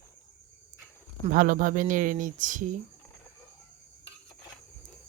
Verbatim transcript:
ভালোভাবে নেড়ে নিচ্ছি।